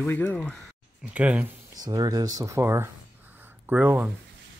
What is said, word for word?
Here we go. Okay, so there it is so far. Grill and